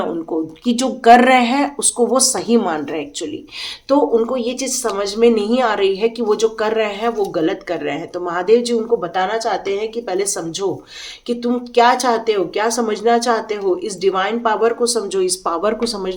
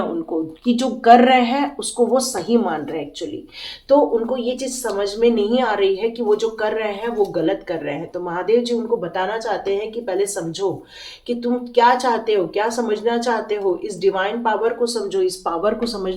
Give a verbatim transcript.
उनको कि जो कर रहे हैं उसको वो सही मान रहे हैं एक्चुअली। तो उनको ये चीज़ समझ में नहीं आ रही है कि वो जो कर रहे हैं वो गलत कर रहे हैं। तो महादेव जी उनको बताना चाहते हैं कि पहले समझो कि तुम क्या चाहते हो, क्या समझना चाहते हो, इस डिवाइन पावर को समझो, इस पावर को समझ